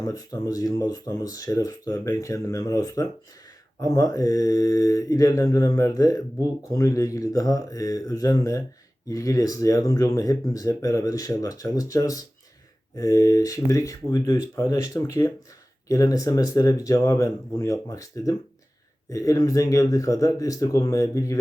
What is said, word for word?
Ahmet Ustamız, Yılmaz Ustamız, Şeref Usta, ben kendim Emrah Usta. Ama e, ilerleyen dönemlerde bu konuyla ilgili daha e, özenle, ilgiyle size yardımcı olmaya hepimiz hep beraber inşallah çalışacağız. E, şimdilik bu videoyu paylaştım ki gelen S M S'lere bir cevaben bunu yapmak istedim. E, elimizden geldiği kadar destek olmaya, bilgi